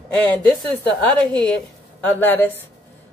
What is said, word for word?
And this is the other head of lettuce